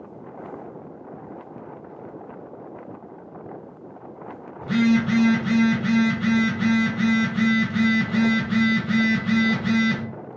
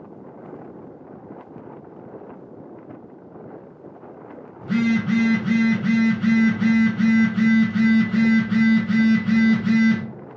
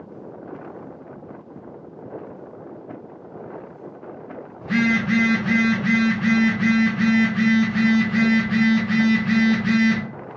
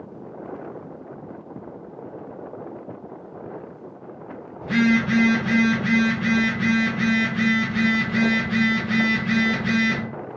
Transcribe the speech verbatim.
(no speech)